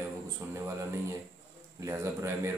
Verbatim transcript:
वो सुनने वाला नहीं है। लिहाजा बराए मेहरबानी